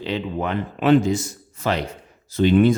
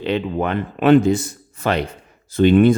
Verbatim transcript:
add one on this five. So it means